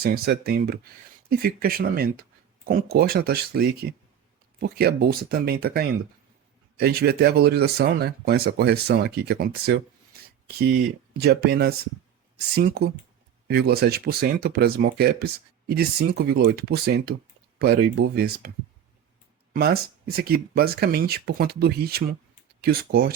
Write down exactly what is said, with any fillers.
em setembro. E fica o questionamento, com o corte na taxa Selic, por que a bolsa também está caindo? A gente vê até a valorização, né, com essa correção aqui que aconteceu, que de apenas cinco vírgula sete por cento para as small caps e de cinco vírgula oito por cento para o Ibovespa. Mas isso aqui basicamente por conta do ritmo que os cortes